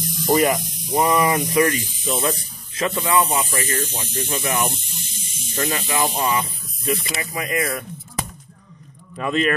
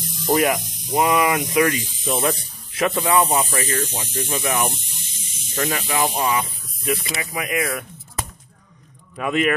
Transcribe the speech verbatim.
Oh yeah, one thirty. So let's shut the valve off right here. Watch, there's my valve. Turn that valve off. Disconnect my air. Now the air